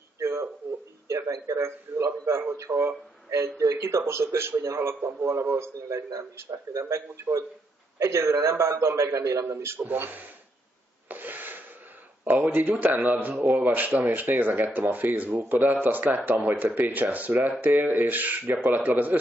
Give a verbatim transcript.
ilyenben keresztül, amiben hogyha egy kitaposott ösvényen haladtam volna, valószínűleg nem ismerkedem meg, úgyhogy egyelőre nem bántam, meg remélem nem is fogom. Ahogy így utána olvastam és nézegettem a Facebookodat, azt láttam, hogy te Pécsen születtél, és gyakorlatilag az